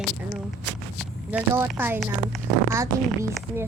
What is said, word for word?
ano, gagawa tayo ng ating business.